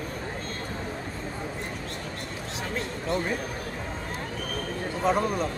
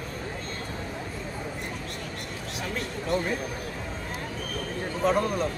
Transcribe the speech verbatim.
Kau ni? Baru tu lah.